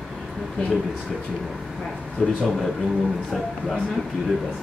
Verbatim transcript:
Okay. It's a bit sketchy now. Right. So this one I bring home inside last mm-hmm. period as